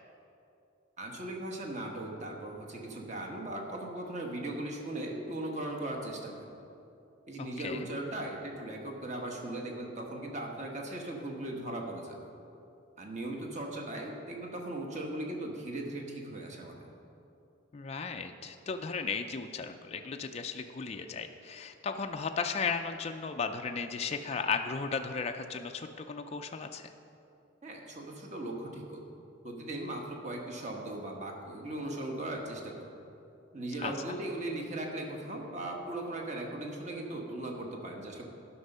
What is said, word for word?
আঞ্চলিক ভাষার নাটক, তারপর হচ্ছে কিছু গান বা কথোপকথনের ভিডিওগুলি শুনে একটু অনুকরণ করার চেষ্টা করুন। এই যে নিজের ওকে। উচ্চারণটা এটা একটু রেকর্ড করে আবার শুনে দেখবেন, তখন কিন্তু আপনার কাছে আসলে ভুলগুলি ধরা পড়ে যাবে। আর নিয়মিত চর্চাটায় দেখবেন তখন উচ্চারণগুলি কিন্তু ধীরে ধীরে ঠিক হয়ে আসে আমাদের। রাইট। তো ধরেন এই যে উচ্চারণগুলো, এগুলো যদি আসলে গুলিয়ে যায়, তখন হতাশা এড়ানোর জন্য বা ধরেন এই যে শেখার আগ্রহটা ধরে রাখার জন্য ছোট্ট কোনো কৌশল আছে? হ্যাঁ, ছোট ছোট লক্ষ্য ঠিক করুন। প্রতিদিন মাত্র কয়েকটি শব্দ বা বাক্য এগুলি অনুসরণ করার চেষ্টা করুন। নিজের আচ্ছা। অগ্রগতি এগুলি লিখে রাখলে কোথাও বা পুরো কোনো একটা রেকর্ডিং শুনে কিন্তু তুলনা করতে পারেন যে আসলে